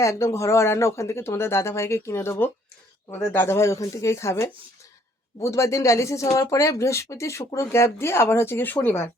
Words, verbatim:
একদম ঘরোয়া রান্না, ওখান থেকে তোমাদের দাদাভাইকে কিনে দেবো, তোমাদের দাদাভাই ওখান থেকেই খাবে। বুধবার দিন ডায়ালিসিস হওয়ার পরে বৃহস্পতি শুক্র গ্যাপ দিয়ে আবার হচ্ছে কি শনিবার